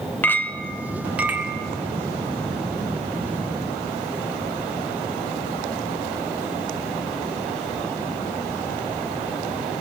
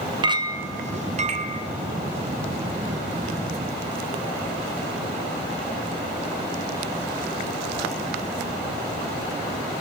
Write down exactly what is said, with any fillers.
(no speech)